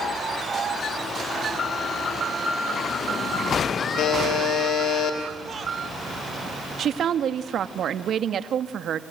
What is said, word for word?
She found Lady Throckmorton waiting at home for her